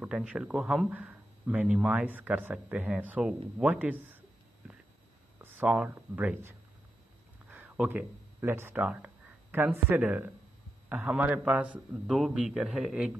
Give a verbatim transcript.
Potential को हम minimise कर सकते हैं। So what is salt bridge? Okay, let's start. Consider हमारे पास दो बीकर है, एक